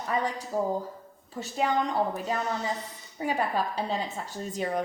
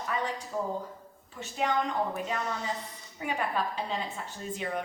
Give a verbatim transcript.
I like to go push down all the way down on this, bring it back up, and then it's actually zeroed